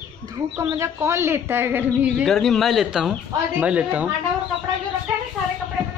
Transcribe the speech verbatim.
धूप का मजा कौन लेता है गर्मी में? गर्मी मैं लेता हूँ, मैं लेता हूँ। कपड़ा जो रखा है ना सारे कपड़े